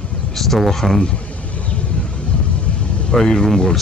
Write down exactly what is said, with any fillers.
está bajando. Hay rumbo al